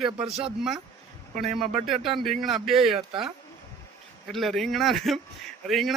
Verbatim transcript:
પ્રસાદમાં પણ એમાં બટેટા ને રીંગણા બે હતા એટલે રીંગણા રીંગણા